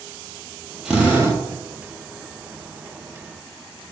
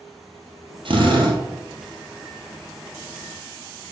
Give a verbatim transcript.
(no speech)